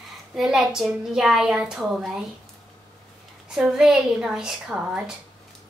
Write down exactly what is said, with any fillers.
The legend Yaya Toure. It's a really nice card.